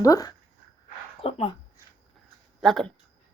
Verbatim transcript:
Dur. Korkma. Bakın.